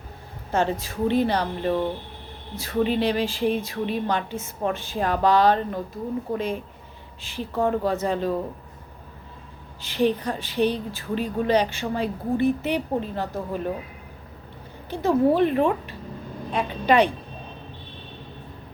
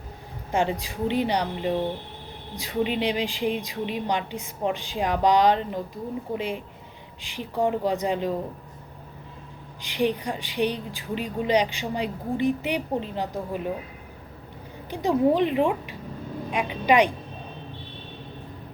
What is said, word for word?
তার ঝুড়ি নামলো। ঝুড়ি নেমে সেই ঝুড়ি মাটি স্পর্শে আবার নতুন করে শিকড় গজালো। সেই সেই ঝুড়িগুলো একসময় গুঁড়িতে পরিণত হলো, কিন্তু মূল রুট একটাই।